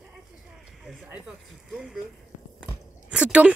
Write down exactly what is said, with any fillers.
Es ist einfach zu dunkel. Zu dumm?